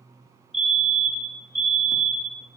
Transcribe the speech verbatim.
(no speech)